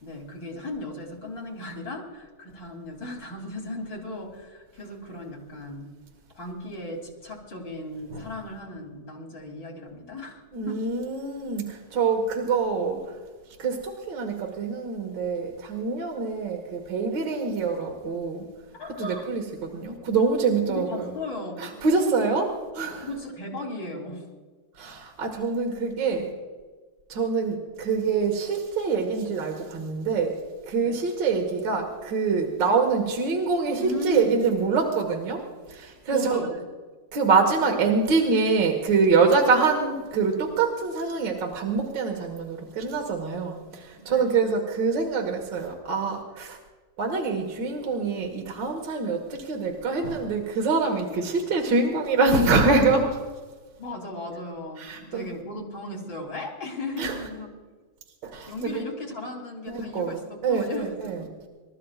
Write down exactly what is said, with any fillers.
네, 그게 이제 한 여자에서 끝나는 게 아니라 그 다음 여자, 다음 여자한테도 계속 그런 약간 광기에 집착적인 사랑을 하는 남자의 이야기랍니다. 음, 저 그거 그 스토킹 하니까 갑자기 생각났는데 작년에 그 베이비 레인디어라고 그것도 넷플릭스거든요. 그거 너무 재밌더라고요. 봤어요. 보셨어요? 그거 진짜 대박이에요. 아 저는 그게 저는 그게 실제 얘기인 줄 알고 봤는데 그 실제 얘기가 그 나오는 주인공의 실제 얘기인지 몰랐거든요. 그래서 저 그 마지막 엔딩에 그 여자가 한 그 똑같은 상황이 약간 반복되는 장면으로 끝나잖아요. 저는 그래서 그 생각을 했어요. 아 만약에 이 주인공이 이 다음 삶이 어떻게 될까 했는데 그 사람이 그 실제 주인공이라는 거예요. 맞아 맞아요. 되게 모두 당황했어요. 왜? 연기를 이렇게 잘하는 게 다 이유가 있었고. 네, 네, 네.